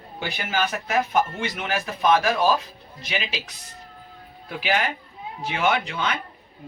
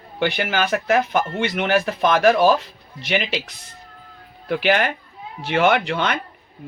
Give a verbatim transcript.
Question में आ सकता है who is known as the father of genetics, तो क्या है? George Johan